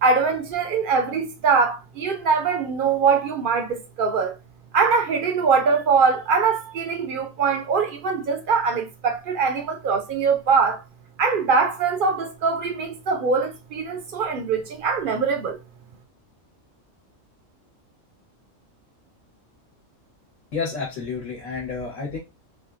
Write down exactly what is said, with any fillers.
adventure in every step. You never know what you might discover. And a hidden waterfall, and a scenic viewpoint, or even just an unexpected animal crossing your path. And that sense of discovery makes the whole experience so enriching and memorable. Yes, absolutely. And uh, I think